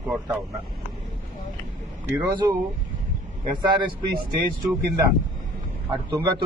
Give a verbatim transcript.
కోరుతా ఉన్నా. ఈరోజు ఎస్ఆర్ఎస్పీ స్టేజ్ టూ కింద అటు తుంగతుర్తి